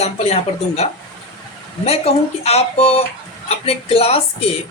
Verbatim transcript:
Example यहाँ पर दूंगा। मैं कहूँ कि आप अपने क्लास के